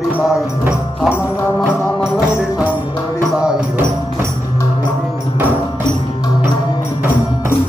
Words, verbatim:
Bye.